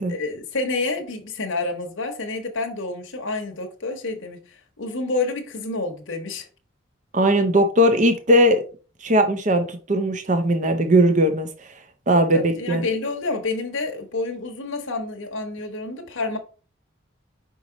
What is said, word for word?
Hı. E, seneye bir, bir sene aramız var. Seneye de ben doğmuşum. Aynı doktor şey demiş. Uzun boylu bir kızın oldu demiş. Aynen, doktor ilk de şey yapmış yani, tutturmuş tahminlerde görür görmez, daha Tabii yani bebekken. belli oluyor ama benim de boyum uzun, nasıl anlıyor, anlıyorlar onu da parmak